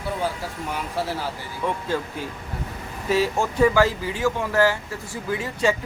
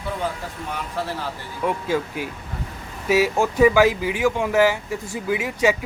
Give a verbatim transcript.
ਪਰ ਵਰਕਰਸ ਮਾਨਸਾ ਦੇ ਨਾਂ ਤੇ ਜੀ। Okay okay. ਤੇ ਉੱਥੇ ਬਾਈ ਵੀਡੀਓ ਪਾਉਂਦਾ ਹੈ ਤੇ ਤੁਸੀਂ ਵੀਡੀਓ ਚੈੱਕ